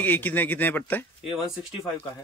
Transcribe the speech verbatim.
ये कितने कितने पड़ता है? ये एक सौ पैंसठ का है।